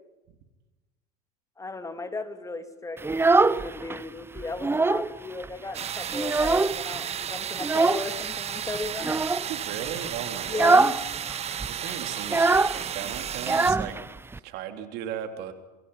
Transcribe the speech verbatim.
I don't know. My dad was really strict. No. Yeah, no. No. Like I got in trouble. No. No. No. No. No. No. No. Like, I tried to do that, but